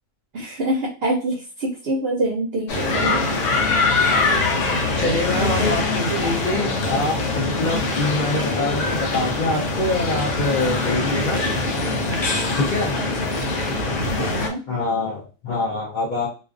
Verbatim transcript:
At least sixty percent television. चलेगा और आपको देखिए आप मतलब मैंने बता दिया आपको और आप करिएगा, ठीक है? हाँ हाँ हाँ, अब आप